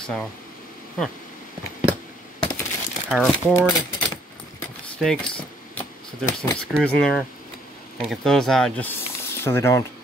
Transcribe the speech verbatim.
So, huh. Power cord, stakes, so there's some screws in there, and get those out just so they don't